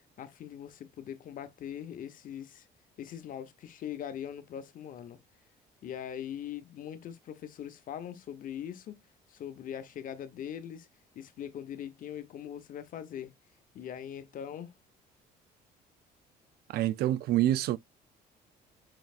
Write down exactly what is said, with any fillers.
a fim de você poder combater esses, esses maus que chegariam no próximo ano. E aí muitos professores falam sobre isso, sobre a chegada deles, explicam direitinho e como você vai fazer. E aí então... Aí então com isso